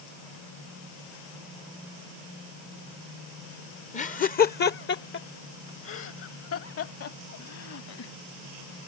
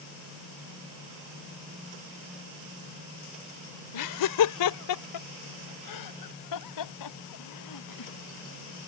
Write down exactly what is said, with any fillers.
(no speech)